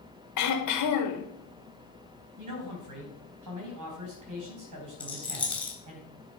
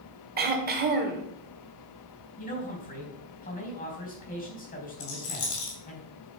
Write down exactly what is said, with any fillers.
You know, Humphrey, how many offers patients Featherstone has had, and